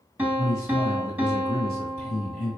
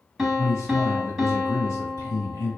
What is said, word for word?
When he smiled, it was a grimace of pain and